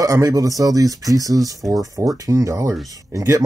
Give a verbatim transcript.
I'm able to sell these pieces for fourteen dollars and get my